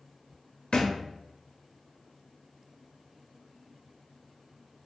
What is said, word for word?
(no speech)